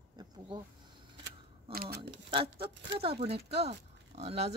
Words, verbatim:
예쁘고 어, 따뜻하다 보니까 어, 나중에